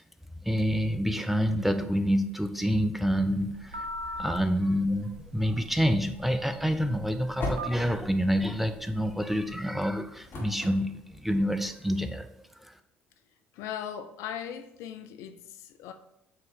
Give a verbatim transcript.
uh, behind that we need to think and and maybe change. I, I I don't know. I don't have a clear opinion. I would like to know what do you think about Miss Uni- Universe in general. Well, I think it's